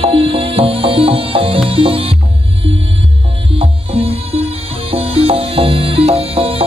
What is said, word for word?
(no speech)